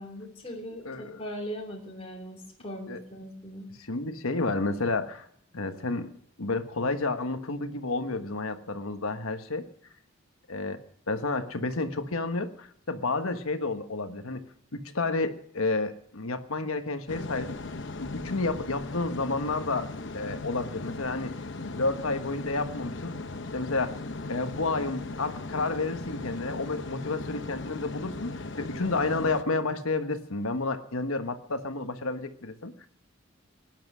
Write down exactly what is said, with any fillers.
Bir türlü Ee, toparlayamadım yani o spor e, meselesini. Şimdi şey var mesela, e, sen böyle kolayca anlatıldığı gibi olmuyor bizim hayatlarımızda her şey. E, ben sana çok, ben seni çok iyi anlıyorum. Mesela bazen şey de ol- olabilir. Hani üç tane e, yapman gereken şey saydım. Bu üçünü yap, yaptığın zamanlar da e, olabilir. Mesela hani dört ay boyunca yapmamışsın. İşte mesela e, bu ayın artık karar verirsin kendine. O motivasyonu kendinde de bulursun. Ve üçünü de aynı anda yapmaya başlayabilirsin. Ben buna inanıyorum. Hatta sen bunu başarabilecek birisin.